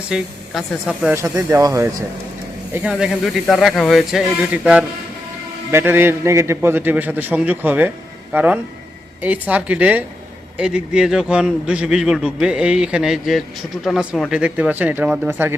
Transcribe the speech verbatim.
সেই কাছের সাপ্লাইয়ের সাথে দেওয়া হয়েছে। এখানে দেখেন দুইটি তার রাখা হয়েছে, এই দুইটি তার ব্যাটারির নেগেটিভ পজিটিভের সাথে সংযোগ হবে, কারণ এই সার্কিটে এই দিক দিয়ে যখন দুশো বিশ ভোল্ট ঢুকবে, এই এখানে যে ছোটো ট্রান্সফরমারটি দেখতে পাচ্ছেন, এটার মাধ্যমে সার্কিট